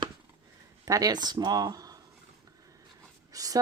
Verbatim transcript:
That is small. So